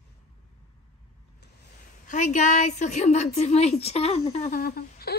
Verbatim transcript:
Hi guys, welcome back to my channel.